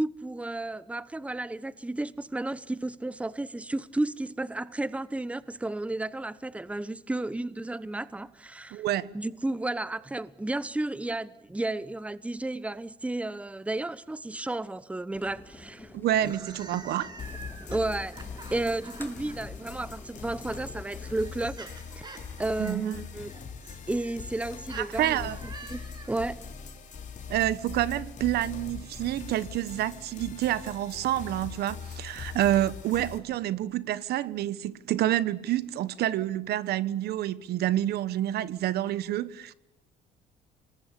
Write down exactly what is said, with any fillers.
pour... euh, bah, après, voilà, les activités, je pense que maintenant, ce qu'il faut se concentrer, c'est surtout ce qui se passe après vingt et une heures, parce qu'on est d'accord, la fête, elle va jusque une deux heures du matin. Ouais. Du coup, voilà, après, bien sûr, il y a, il y a- il y aura le D J, il va rester... euh, D'ailleurs, je pense qu'il change entre eux, mais bref. Ouais, mais c'est toujours un quoi. Ouais. Et euh, du coup, lui, là, vraiment, à partir de vingt-trois heures, ça va être le club. Euh, et c'est là aussi le Après, gars. euh, Ouais. euh, il faut quand même planifier quelques activités à faire ensemble, hein, tu vois. Euh, ouais, ok, on est beaucoup de personnes, mais c'est c'est quand même le but. En tout cas, le, le père d'Amilio et puis d'Amilio en général, ils adorent les jeux.